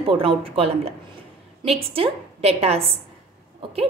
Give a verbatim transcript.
போடுறோம் outer காலமில். Next debtors. Okay,